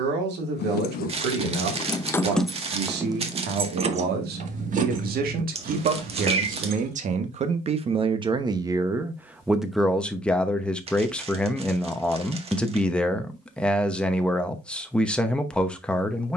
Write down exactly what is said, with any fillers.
Girls of the village were pretty enough, but you see how it was. To be in a position to keep up appearance, to maintain, couldn't be familiar during the year with the girls who gathered his grapes for him in the autumn, and to be there as anywhere else. We sent him a postcard and